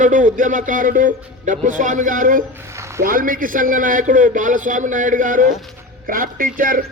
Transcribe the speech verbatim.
ఉద్యమకారుడు డబ్బుస్వామి గారు, వాల్మీకి సంఘ నాయకుడు బాలస్వామి నాయుడు గారు, క్రాఫ్ట్ టీచర్